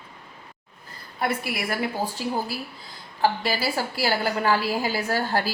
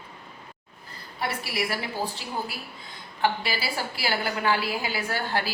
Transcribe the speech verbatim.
अब इसकी लेज़र में पोस्टिंग होगी। अब मैंने सबके अलग अलग बना लिए हैं लेज़र। हरी